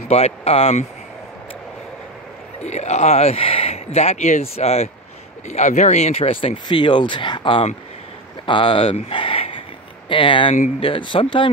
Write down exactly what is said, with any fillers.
But um, uh, that is uh, a very interesting field, um, um, and uh, sometimes